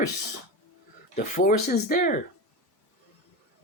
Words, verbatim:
The force is there.